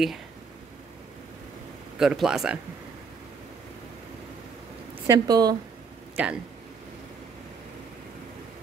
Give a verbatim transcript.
go to Plaza. Simple, done.